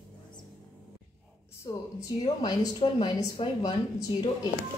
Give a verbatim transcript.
So zero minus twelve minus five, one, zero, eight.